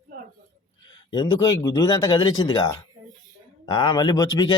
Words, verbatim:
ఎందుకో ఈ దూది అంతా కదిలిచ్చిందిగా మళ్ళీ బొచ్చు బీకే